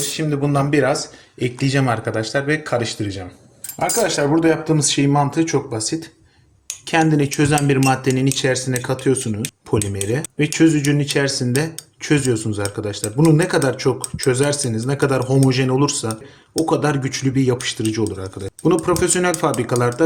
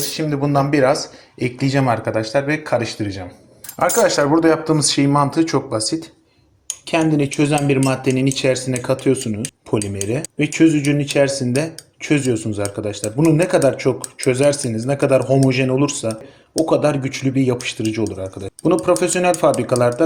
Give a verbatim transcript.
Şimdi bundan biraz ekleyeceğim arkadaşlar ve karıştıracağım. Arkadaşlar burada yaptığımız şeyin mantığı çok basit. Kendini çözen bir maddenin içerisine katıyorsunuz polimeri ve çözücünün içerisinde çözüyorsunuz arkadaşlar. Bunu ne kadar çok çözerseniz, ne kadar homojen olursa o kadar güçlü bir yapıştırıcı olur arkadaşlar. Bunu profesyonel fabrikalarda